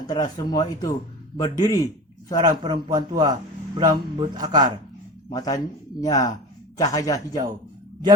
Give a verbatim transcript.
Antara semua itu berdiri seorang perempuan tua berambut akar, matanya cahaya hijau.